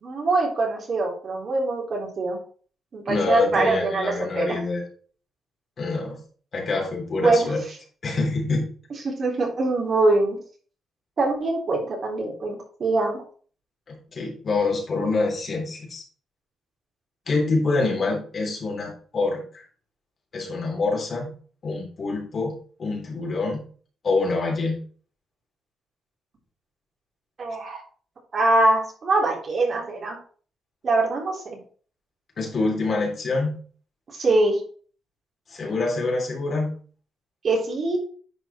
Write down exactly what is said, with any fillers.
muy conocido, pero muy, muy conocido. Me No, parece no raro que tenía no lo la menor supera. idea. No, acá fue pura Pues, suerte. muy, también cuenta, también cuenta, digamos. Ok, vámonos por una de ciencias. ¿Qué tipo de animal es una orca? ¿Es una morsa, un pulpo, un tiburón o una ballena? Eh, ah, es una ballena, será. La verdad no sé. ¿Es tu última lección? Sí, ¿Segura, segura, segura? que sí.